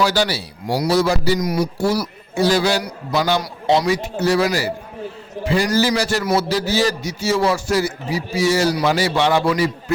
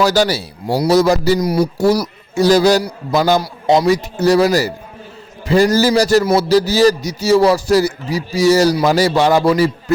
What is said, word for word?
ময়দানে মঙ্গলবার দিন মুকুল ইলেভেন বনাম অমিত ইলেভেনের ফ্রেন্ডলি ম্যাচের মধ্যে দিয়ে দ্বিতীয় বর্ষের বিপিএল মানে বারাবণী